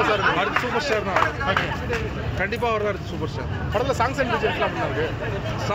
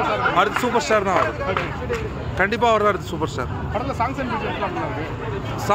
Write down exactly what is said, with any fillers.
அடுத்து super star தான். கண்டிப்பாக அவர் தான் அடுத்து சூப்பர் ஸ்டார். படத்தில் சாங்ஸ் அண்ட் பிஜிஎம்ஸ்லாம் இருக்கு.